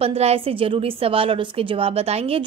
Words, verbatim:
पंद्रह ऐसे जरूरी सवाल और उसके जवाब बताएंगे